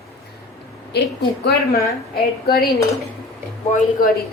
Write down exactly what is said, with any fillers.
એક કુકરમાં એડ કરીને બોઇલ કરી